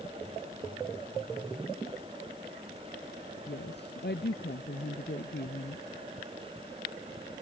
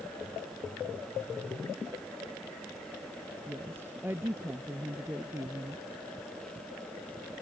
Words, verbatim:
Yes, I do comprehend a great deal now.